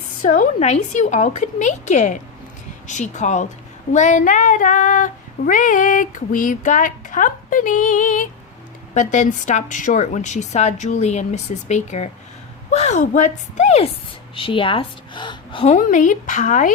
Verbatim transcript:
So nice you all could make it," she called. "Lynetta, Rick, we've got company," but then stopped short when she saw Julie and Missus Baker. "Whoa, what's this?" she asked. "Homemade pie?